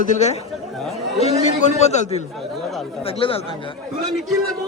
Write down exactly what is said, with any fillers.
काय तुम्ही कोण बदलतील सगळे चालतात का